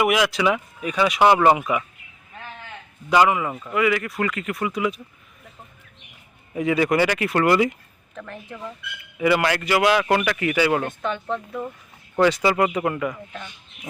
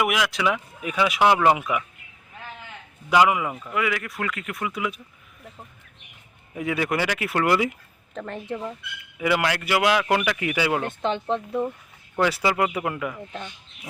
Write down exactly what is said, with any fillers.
বোঝা যাচ্ছে না, এখানে সব লঙ্কা, দারুণ লঙ্কা। ওই দেখি ফুল কি কি ফুল তুলেছো, এই যে দেখুন এটা কি ফুল বৌদি? এটা মাইক জবা। এটা মাইক জবা কোনটা কি তাই বলো? স্থলপদ্ম। কই স্থলপদ্ম কোনটা? এটা